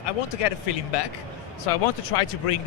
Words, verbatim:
I want to get a feeling back, so I want to try to bring